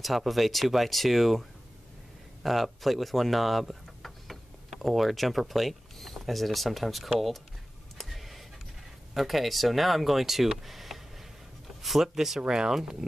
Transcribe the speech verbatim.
top of a two by two uh, plate with one knob, or jumper plate, as it is sometimes called. Okay, so now I'm going to flip this around.